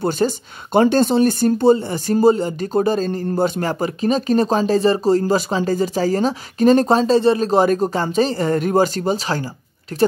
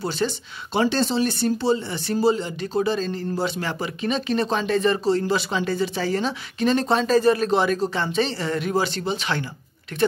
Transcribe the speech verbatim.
process contains only simple uh, symbol uh, decoder and inverse mapper किन किन क्वान्टाइजर को inverse क्वान्टाइजर चाहिएन किनभने क्वान्टाइजरले गरेको काम चाहिँ रिभर्सिबल छैन ठीक छ